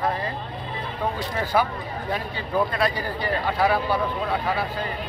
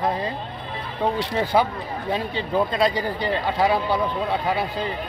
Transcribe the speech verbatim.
है तो उसमें सब यानी कि दो कैटेगरी के अठारह प्लस और अठारह से